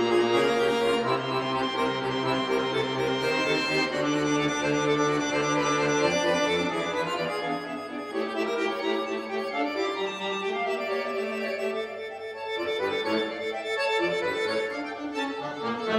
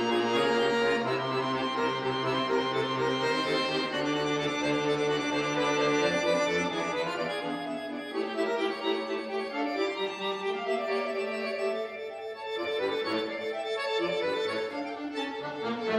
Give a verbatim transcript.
(no speech)